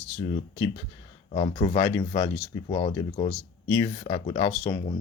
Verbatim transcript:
to keep um, providing value to people out there, because if I could have someone